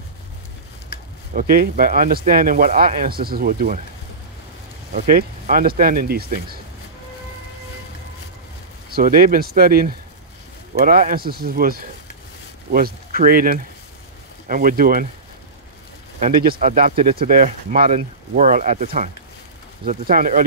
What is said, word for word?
Okay, by understanding what our ancestors were doing. Okay, understanding these things. So they've been studying what our ancestors was was creating and were doing, and they just adapted it to their modern world at the time. Because at the time, the early